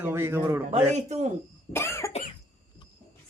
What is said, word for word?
Balik tuh.